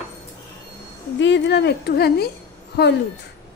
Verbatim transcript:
দিয়ে দিলাম একটুখানি হলুদ।